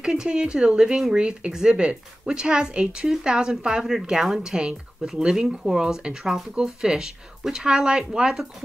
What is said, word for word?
Continue to the Living Reef exhibit, which has a two thousand five hundred gallon tank with living corals and tropical fish, which highlight why the